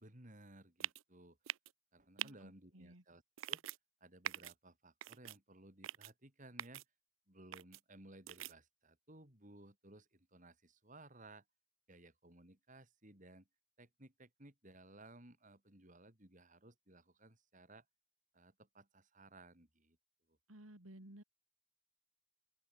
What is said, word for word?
Bener, gitu. Karena kan Oh, dalam dunia oke. sales itu ada beberapa faktor yang perlu diperhatikan ya. Belum eh, mulai dari bahasa tubuh, terus intonasi suara, gaya komunikasi, dan teknik-teknik dalam eh, penjualan juga harus dilakukan secara eh, tepat sasaran gitu. Ah, bener.